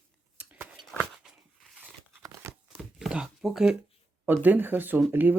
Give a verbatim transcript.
Так, поки один Херсон, лівий